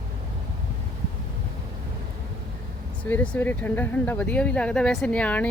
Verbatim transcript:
ਸਵੇਰੇ ਸਵੇਰੇ ਠੰਡਾ ਠੰਡਾ ਵਧੀਆ ਵੀ ਲੱਗਦਾ। ਵੈਸੇ ਨਿਆਣੇ